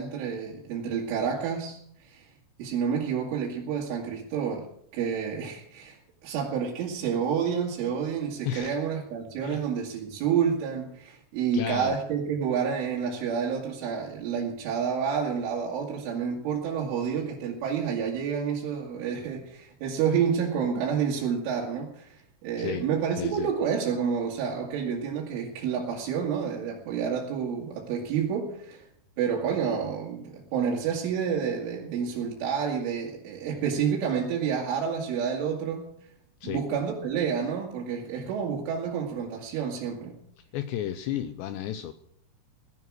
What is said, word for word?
entre, entre el Caracas y, si no me equivoco, el equipo de San Cristóbal, que, o sea, pero es que se odian, se odian y se crean unas canciones donde se insultan y cada vez Claro. que hay que jugar en la ciudad del otro, o sea, la hinchada va de un lado a otro, o sea, no importa lo jodido que esté el país, allá llegan esos, eh, esos hinchas con ganas de insultar, ¿no? Eh, me Sí, parece sí, muy sí. loco eso, como, o sea, ok, yo entiendo que, que la pasión, ¿no? De, de apoyar a tu, a tu equipo, pero coño, ponerse así de, de- de- de insultar y de eh, específicamente viajar a la ciudad del otro Sí. buscando pelea, ¿no? Porque es como buscando confrontación siempre. Es que sí, van a eso.